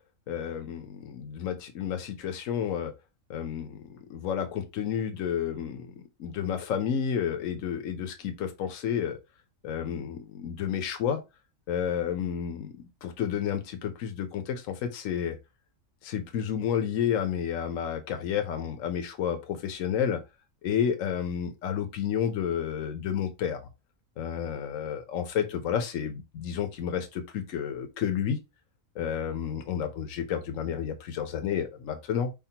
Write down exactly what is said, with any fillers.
hem, de ma ti ma situation, heu, hem, voilà, compte tenu de, mmh, de ma famille, heu, et de et de ce qu'ils peuvent penser, heu, hem, de mes choix. Hem, pour te donner un petit peu plus de contexte, en fait, c'est c'est plus ou moins lié à mes à ma carrière, à mon à mes choix professionnels et hem, à l'opinion de de mon père. Heu, en fait, voilà, c'est disons qu'il me reste plus que que lui. Hem, on a j'ai perdu ma mère il y a plusieurs années, heu, maintenant.